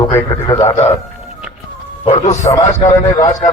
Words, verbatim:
लोक एकत्रित जातात, परंतु समाजकारण आणि राजकारण